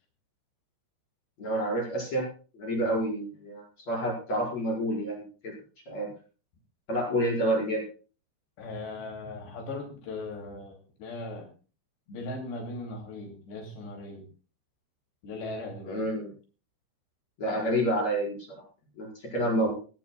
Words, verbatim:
دولة عربية في آسيا؟ غريبة أوي يعني، بصراحة كنت أعرف المجهول يعني كده، مش عارف. فلا، قول أنت بقى الإجابة. آه حضارة آه لا، بلاد ما بين النهرين اللي هي السومرية، اللي هي العراق دلوقتي. مم. لا، غريبة عليا دي بصراحة، أنا كنت فاكرها المغرب.